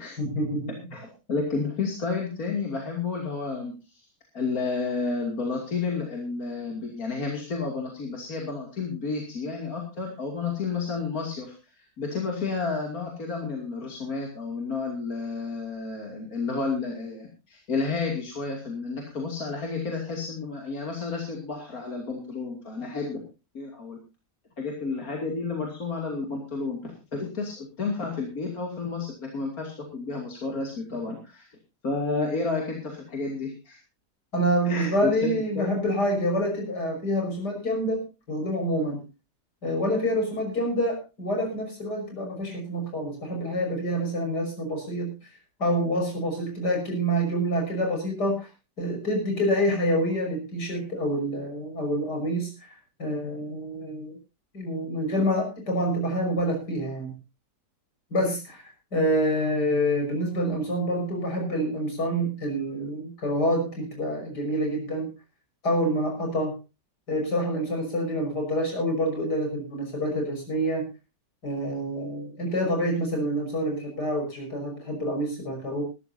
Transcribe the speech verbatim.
لكن في ستايل تاني بحبه اللي هو ال- البناطيل ال- ال- يعني هي مش بتبقى بناطيل، بس هي بناطيل بيتي يعني اكتر، او بناطيل مثلا مصيف، بتبقى فيها نوع كده من الرسومات، او من نوع ال- اللي هو ال- الهادي شويه، في انك تبص على حاجه كده تحس ان يعني مثلا رسمه بحر على البنطلون، فانا احب او الحاجات الهاديه دي اللي مرسومه على البنطلون. فدي بتس- بتنفع في البيت او في المصيف، لكن ما ينفعش تاخد بيها مشوار رسمي طبعا. فايه رايك انت في الحاجات دي؟ انا بالنسبه بتحب لي بحب الحاجه ولا تبقى فيها رسومات جامده في الهدوم عموما، آه، ولا فيها رسومات جامده ولا في نفس الوقت تبقى ما فيهاش رسومات خالص. بحب الحاجه يبقى فيها مثلا رسم بسيط او وصف بسيط كده، كلمه جمله كده بسيطه، آه، تدي كده اي حيويه للتيشيرت او ال- او القميص، آه، من غير ما طبعا تبقى حاجه مبالغ فيها يعني. بس آه بالنسبة للقمصان برضو بحب القمصان الكروات دي، بتبقى جميلة جدا، أو المنقطة. آه بصراحة القمصان السادة دي ما بفضلهاش قوي برضو إلا في المناسبات الرسمية. آه أنت إيه طبيعة مثلا القمصان اللي بتحبها والتيشيرتات؟ بتحب القميص يبقى كارو؟